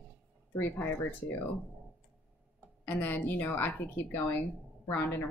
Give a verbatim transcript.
three pi over two. And then, you know, I could keep going round and